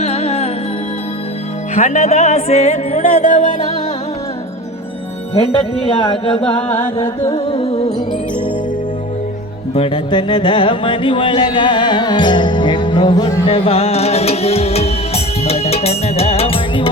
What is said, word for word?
ಹಣದಾಸೆ ನುಣದವನ ಹೆಂಡತಿಯಾಗಬಾರದು ಬಡತನದ ಮನಿಯೊಳಗ ಹೆಣ್ಣು ಹುಟ್ಟಬಾರದು ಬಡತನದ ಮನಿ